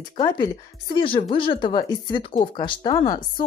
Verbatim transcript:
капель свежевыжатого из цветков каштана сока.